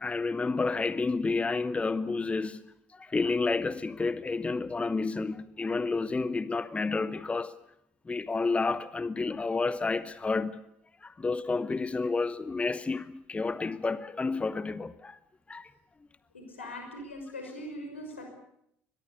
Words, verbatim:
I remember hiding behind uh, bushes, feeling like a secret agent on a mission. Even losing did not matter because we all laughed until our sides hurt. Those competition was messy, chaotic, but unforgettable.